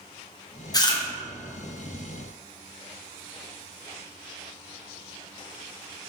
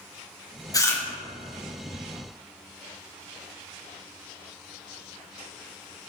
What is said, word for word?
(no speech)